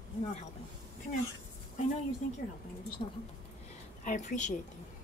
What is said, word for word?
You're not helping. Come here. I know you think you're helping. You're just not helping. I appreciate you.